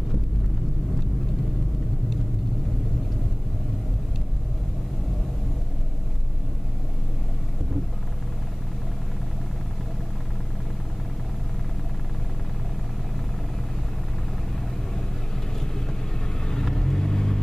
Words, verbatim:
(no speech)